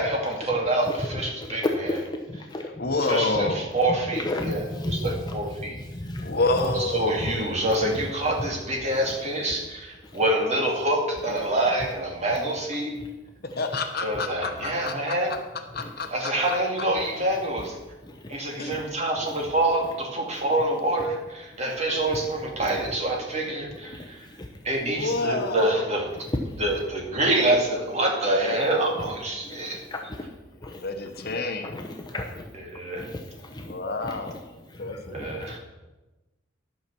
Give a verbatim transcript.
help them pull it out, the fish was bigger than Whoa. The fish was like four feet, yeah, it was like four feet. Whoa. So huge. And I was like, you caught this big ass fish with a little hook and a line and a mango seed? And I was like, yeah, man. I said, how the hell you don't eat mangoes? He's like, because every time something falls, the fruit falls in the water, that fish always comes and bite it. So I figured it eats the, the, the, the, the green. I said, what the hell? Oh, shit. Vegetarian. Yeah. Wow. Yeah.